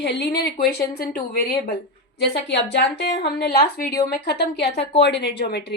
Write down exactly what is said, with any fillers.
है linear equations इन two variable. जैसा कि आप जानते हैं हमने लास्ट वीडियो में खत्म किया था कोऑर्डिनेट ज्योमेट्री।